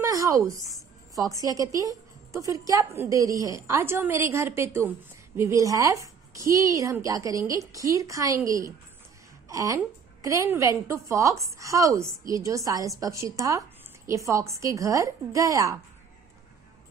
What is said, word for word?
मैं house. Fox क्या कहती है, तो फिर क्या दे रही है, आ जाओ मेरे घर पे तुम। वी विल हैव खीर, हम क्या करेंगे, खीर खाएंगे। And crane went to fox house, ये जो सारस पक्षी था ये फॉक्स के घर गया।